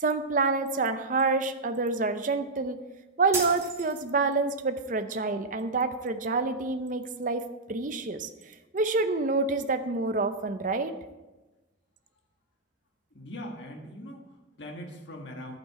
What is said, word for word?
Some planets are harsh, others are gentle, while Earth feels balanced but fragile, and that fragility makes life precious. We should notice that more often, right? Yeah, and you know, planets from around